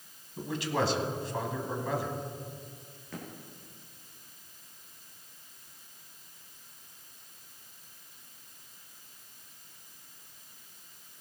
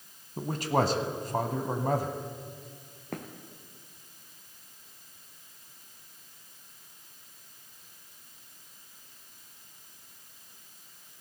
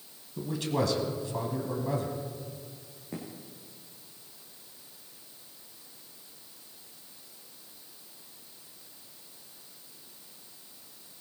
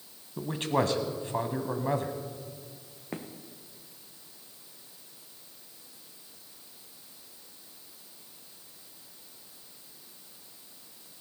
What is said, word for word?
But which was it, father or mother?